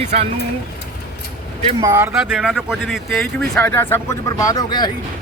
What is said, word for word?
ਸਾਨੂੰ ਇਹ ਮਾਰ ਦਾ ਦੇਣਾ ਤੇ ਕੁਝ ਨਹੀਂ, ਤੇਜ ਵੀ ਸਾਡਾ ਸਭ ਕੁਝ ਬਰਬਾਦ ਹੋ ਗਿਆ ਸੀ।